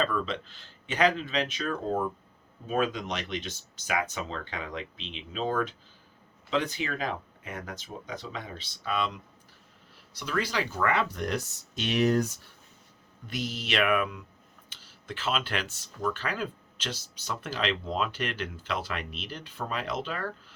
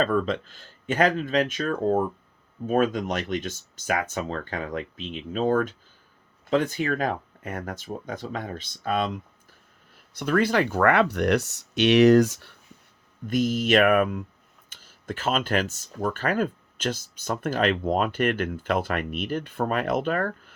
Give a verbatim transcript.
whatever, but it had an adventure, or more than likely just sat somewhere kind of like being ignored, but it's here now, and that's what that's what matters. Um, so the reason I grabbed this is the um, the contents were kind of just something I wanted and felt I needed for my Eldar.